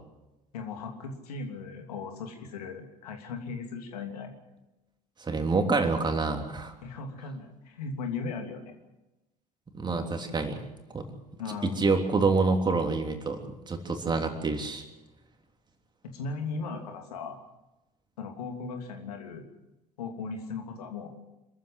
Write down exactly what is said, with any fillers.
いや、もう発掘チームを組織する会社を経営するしかないんじゃない？それ儲かるのかな？ いや、わかんない。まあ、夢あるよね。まあ確かに、こう、ちあ一応子供の頃の夢とちょっと繋がってるし。あ。ちなみに今だからさ、その考古学者になる方向に進むことはも